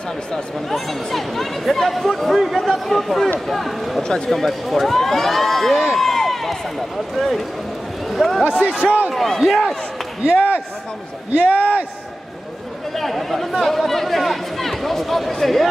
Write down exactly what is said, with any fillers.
Time it starts, I'm going to go home and sleep with it. Get that foot free, get that foot free! I'll try to come back before it. Yeah! I'll stand up. That's it, Sean! Yes! Yes! Yes!